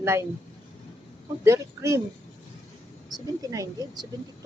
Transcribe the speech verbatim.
nine. Oh, Dairy Cream. seventy-nine din. seventy